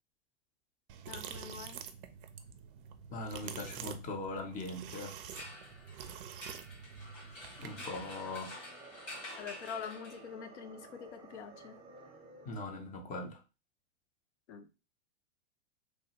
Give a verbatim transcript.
Ma non mi piace molto l'ambiente, un po'... Vabbè, però la musica che mettono in discoteca ti piace? No, nemmeno quella. Mm.